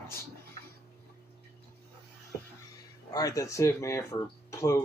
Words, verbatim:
Alright, that's it, man, for Plo